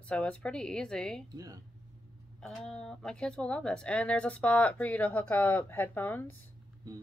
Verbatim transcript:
So it's pretty easy. Yeah. Uh, my kids will love this. And there's a spot for you to hook up headphones.